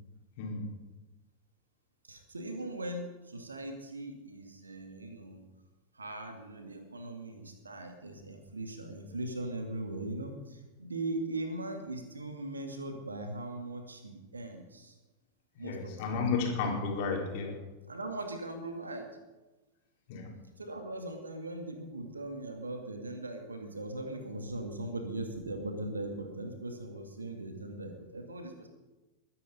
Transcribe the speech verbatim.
Hmm. So even when society is, uh, you know, hard, you know, the economy is tight, there's inflation, inflation everywhere, you know, the a man is still measured by how much he earns most of Yes, the and how time, much you can provide. Yeah, and how much he can provide. yeah. So that's why sometimes when the people tell me about the gender equality, I was having a conversation with somebody yesterday about gender equality, and this person was saying there's gender equality. I told this person,